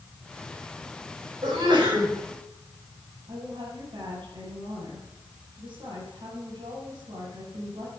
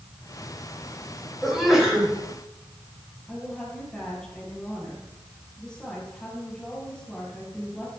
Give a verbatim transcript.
I will have your badge and your honor. Besides, having a jolly esquire has been but